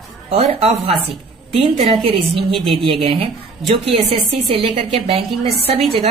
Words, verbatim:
और अभाषिक तीन तरह के रीजनिंग ही दे दिए गए हैं, जो कि एसएससी से लेकर के बैंकिंग में सभी जगह